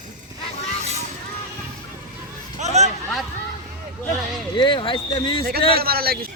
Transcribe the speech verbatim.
এ ভাইস্তে miss মারা লাগিস